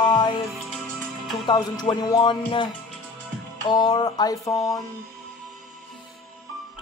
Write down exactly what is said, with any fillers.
two thousand twenty-one or iPhone